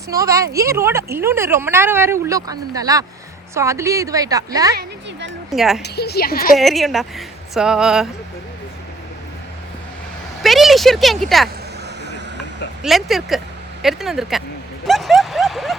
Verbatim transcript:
ஸ்னோவை ஏன் ரோட இன்னொன்று ரொம்ப நேரம் வேற உள்ள உட்காந்துருந்தாளா ஸோ அதுலேயே இதுவாயிட்டா இல்லை தெரியும்டா ஸோ பெரிய லிஷ் இருக்கு என்கிட்ட லென்த் இருக்கு எடுத்துன்னு வந்திருக்கேன்